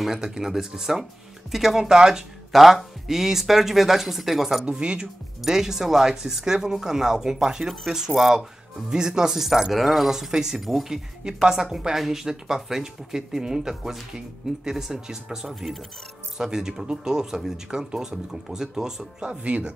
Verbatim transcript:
comenta aqui na descrição. Fique à vontade, tá? E espero de verdade que você tenha gostado do vídeo. Deixe seu like, se inscreva no canal, compartilha pro pessoal, visite nosso Instagram, nosso Facebook e passa a acompanhar a gente daqui pra frente, porque tem muita coisa que é interessantíssima pra sua vida. Sua vida de produtor, sua vida de cantor, sua vida de compositor, sua vida.